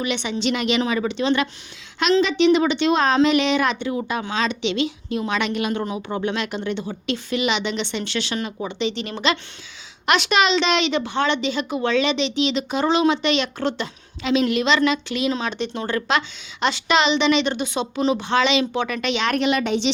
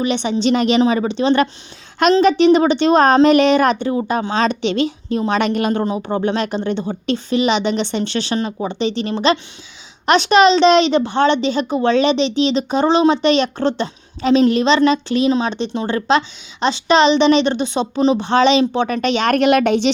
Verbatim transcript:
ಕೂಡಲೇ ಸಂಜಿನಾಗ ಏನು ಮಾಡಿಬಿಡ್ತೀವಿ ಅಂದ್ರೆ ಹಂಗೆ ತಿಂದುಬಿಡ್ತೀವಿ. ಆಮೇಲೆ ರಾತ್ರಿ ಊಟ ಮಾಡ್ತೀವಿ. ನೀವು ಮಾಡೋಂಗಿಲ್ಲ ಅಂದ್ರೂ ನೋ ಪ್ರಾಬ್ಲಮ್, ಯಾಕಂದ್ರೆ ಇದು ಹೊಟ್ಟೆ ಫಿಲ್ ಆದಂಗೆ ಸೆನ್ಸೇಷನ್ ಕೊಡ್ತೈತಿ ನಿಮ್ಗೆ. ಅಷ್ಟೇ ಅಲ್ಲದೆ ಇದು ಭಾಳ ದೇಹಕ್ಕೆ ಒಳ್ಳೇದೈತಿ. ಇದು ಕರುಳು ಮತ್ತು ಯಕೃತ್ ಐ ಮೀನ್ ಲಿವರ್ನ ಕ್ಲೀನ್ ಮಾಡ್ತೈತಿ ನೋಡ್ರಿಪ್ಪ. ಅಷ್ಟೇ ಅಲ್ದೇ ಇದ್ರದ್ದು ಸೊಪ್ಪು ಭಾಳ ಇಂಪಾರ್ಟೆಂಟ. ಯಾರಿಗೆಲ್ಲ ಡೈಜೆಷನ್